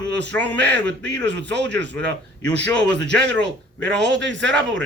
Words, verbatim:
a strong man with leaders, with soldiers. With a, Yeshua was the general. They had a whole thing set up over there.